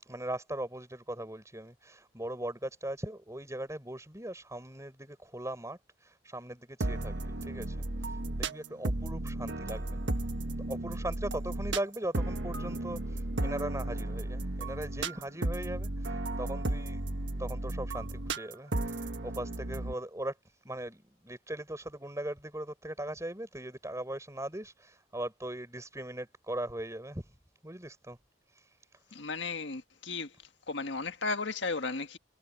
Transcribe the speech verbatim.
মানে রাস্তার অপোজিটের কথা বলছি আমি। বড় বট গাছটা আছে, ওই জায়গাটায় বসবি আর সামনের দিকে খোলা মাঠ, সামনের দিকে চেয়ে থাকবি, ঠিক আছে? দেখবি একটা অপরূপ শান্তি লাগবে। অপরূপ শান্তিটা ততক্ষণই লাগবে যতক্ষণ পর্যন্ত এনারা না হাজির হয়ে যায়। এনারা যেই হাজির হয়ে যাবে তখন তুই তখন তোর সব শান্তি ঘুচে যাবে। ওপাশ থেকে ওরা মানে লিটারালি তোর সাথে গুন্ডাগার্দি করে তোর থেকে টাকা চাইবে, তুই যদি টাকা পয়সা না দিস আবার তুই ডিসক্রিমিনেট করা হয়ে যাবে, বুঝলিস তো? মানে কি মানে অনেক টাকা করে চাই ওরা নাকি?